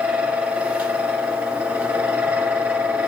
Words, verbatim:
(no speech)